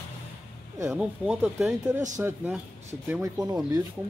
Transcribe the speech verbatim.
É, num ponto até interessante, né? Você tem uma economia de combustível